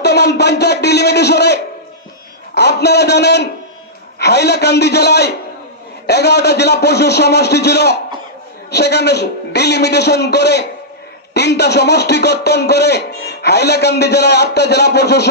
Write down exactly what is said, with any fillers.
বর্তমান পঞ্চায়েত ডিলিমিটেশনে আপনারা জানেন হাইলাকান্দি জেলায় এগারোটা জেলা পরিষদ সমষ্টি ছিল, সেখানে ডিলিমিটেশন করে তিনটা সমষ্টি কর্তন করে হাইলাকান্দি জেলায় আটটা জেলা পরিষদ